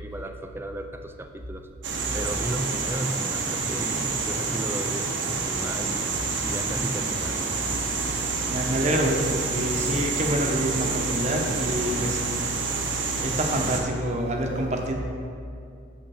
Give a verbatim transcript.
Igual a flojera ver tantos capítulos, pero vi los primeros en una ocasión, yo me lo doy mal y ya casi terminando. Me alegra mucho, y sí, qué bueno que tuvimos la oportunidad y pues está fantástico haber compartido